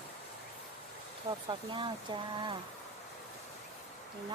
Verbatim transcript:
ถั่วฝักยาวจ้า